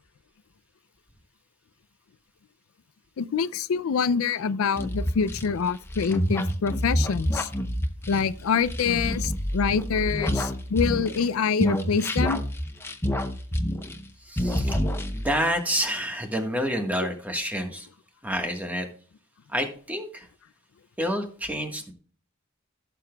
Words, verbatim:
It makes you wonder about the future of creative professions like artists, writers. Will A I replace them? That's the million dollar question, uh, isn't it? I think it'll change